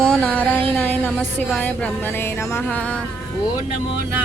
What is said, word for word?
ఓ నారాయణాయ నమః శివాయ బ్రహ్మణే నమః. ఓం నమో